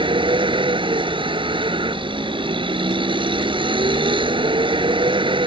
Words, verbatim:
(no speech)